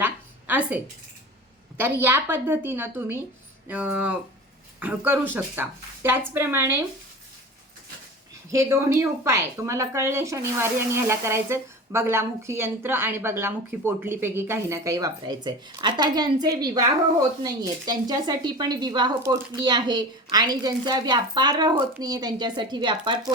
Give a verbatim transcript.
असेल तर या पद्धतीनं तुम्ही करू शकता. त्याचप्रमाणे हे दोन्ही उपाय तुम्हाला कळले शनिवारी आणि ह्याला करायचं बगलामुखी यंत्र आणि बगलामुखी पोटलीपैकी काही ना काही वापरायचंय. आता ज्यांचे विवाह होत नाहीये त्यांच्यासाठी पण विवाह पोटली आहे आणि ज्यांचा व्यापार होत नाहीये त्यांच्यासाठी व्यापार